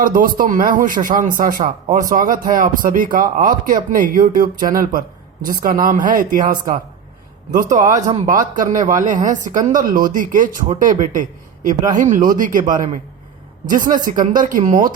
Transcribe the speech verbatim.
दोस्तों, मैं हूं शशांक साशा और स्वागत है आप सभी का आपके अपने यूट्यूब चैनल पर जिसका नाम है इतिहासकार। दोस्तों, आज हम बात करने वाले हैं सिकंदर लोदी के छोटे बेटे इब्राहिम लोदी के बारे में, जिसने सिकंदर की मौत